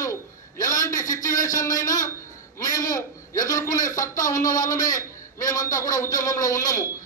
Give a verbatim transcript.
ఎలాంటి సిచ్యువేషన్ అయినా మేము ఎదుర్కొనే సత్తా ఉన్న వాళ్ళమే మేమంతా కూడా ఉద్యమంలో ఉన్నాము.